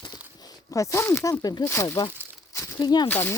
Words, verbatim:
ข่อยสร้างสร้างเป็นคือข่อยบ่คือย่ามดำ